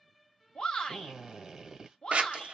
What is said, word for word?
Why? Why?